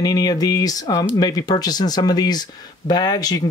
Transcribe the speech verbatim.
any of these, um, maybe purchasing some of these bags. You can